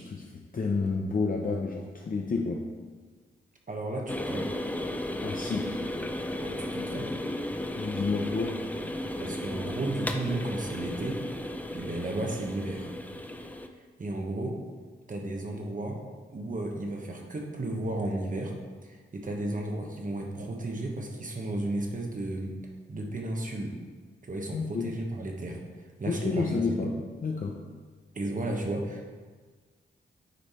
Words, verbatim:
qu'il fait tellement beau là-bas, mais genre tout l'été, quoi. Alors là, tu te trompes. Ah si, tu te trompes. Dis-moi beau. Parce qu'en gros, du coup, quand c'est l'été, et là-bas, c'est l'hiver. Et en gros, tu as des endroits où euh, il va faire que de pleuvoir en hiver. Et tu as des endroits qui vont être protégés parce qu'ils sont dans une espèce de, de péninsule. Tu vois, ils sont protégés par les terres. Là, je te parle de ça. D'accord. Et voilà, tu vois.